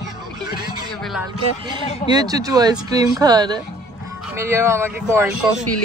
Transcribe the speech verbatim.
ये बिलाल के ये चुचू आइसक्रीम खा रहा है। मेरी और मामा की कोल्ड कॉफी